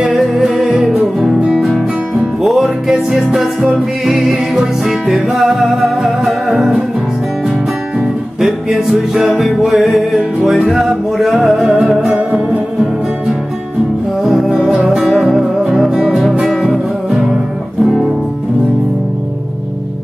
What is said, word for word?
Porque si estás conmigo y si te vas, te pienso y ya me vuelvo a enamorar.